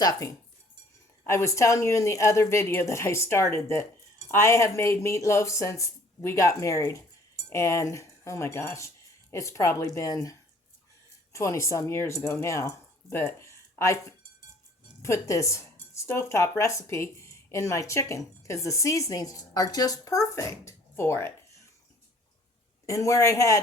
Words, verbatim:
stuffing. I was telling you in the other video that I started that I have made meatloaf since we got married. And, oh my gosh, it's probably been twenty some years ago now. But I put this stovetop recipe in my chicken because the seasonings are just perfect for it. And where I had